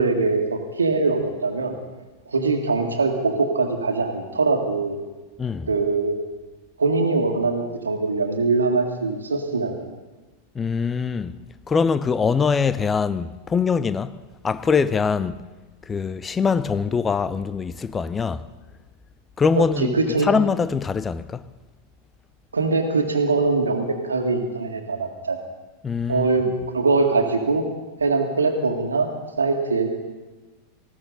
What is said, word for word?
대해서 피해를 얻었다면 굳이 경찰 보고까지 가지 않더라도 음. 그 본인이 원하는 그 정보를 열람할 수 있었으면. 음. 그러면 그 언어에 대한 폭력이나 악플에 대한 그 심한 정도가 어느 정도 있을 거 아니야? 그런 그렇지, 그 거는 증거. 사람마다 좀 다르지 않을까? 근데 그 증거는 명백하게 인터넷에 나왔잖아. 음. 그걸, 그걸 가지고 해당 플랫폼이나 사이트에